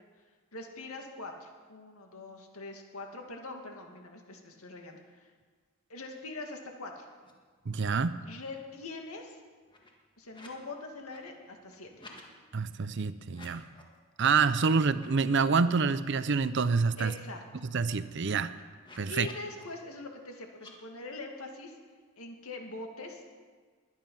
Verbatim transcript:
Respiras cuatro. uno, dos, tres, cuatro. Perdón, perdón, mira, me, me estoy regando. Respiras hasta cuatro. Ya. Retienes, o sea, no botas el aire hasta siete. Hasta siete, ya. Ah, solo re, me, me aguanto la respiración entonces hasta, hasta siete, ya. Perfecto. Y después, eso es lo que te decía, pues poner el énfasis en que botes